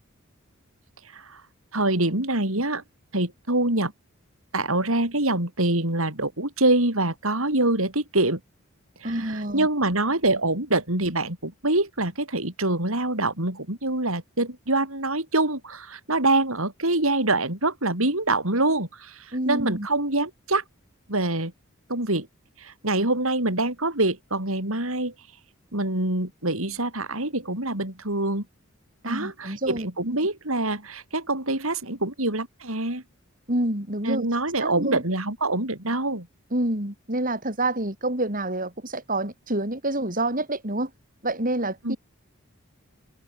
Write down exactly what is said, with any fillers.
Thời điểm này á, thì thu nhập tạo ra cái dòng tiền là đủ chi và có dư để tiết kiệm. Ừm. Nhưng mà nói về ổn định thì bạn cũng biết là cái thị trường lao động cũng như là kinh doanh nói chung, nó đang ở cái giai đoạn rất là biến động luôn, nên mình Ừm. không dám chắc về công việc. Ngày hôm nay mình đang có việc, còn ngày mai mình bị sa thải thì cũng là bình thường. À, Đó, đúng thì rồi. bạn cũng biết là các công ty phá sản cũng nhiều lắm mà, Ừm, đúng rồi, nên chính nói về xác ổn luôn. định là hổng có ổn định đâu. Ừm, nên là thật ra thì công việc nào thì nó cũng sẽ có những chứa những cái rủi ro nhất định, đúng không? Vậy nên là Ừm. khi